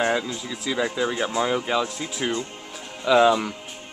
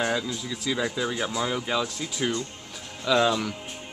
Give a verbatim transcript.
And as you can see back there, we got Mario Galaxy two. Um,